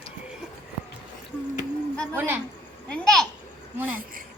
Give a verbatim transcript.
ஒன்று ரெண்டு மூணு